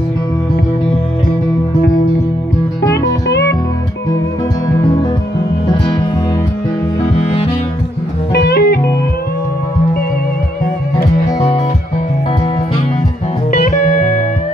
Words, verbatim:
(no speech)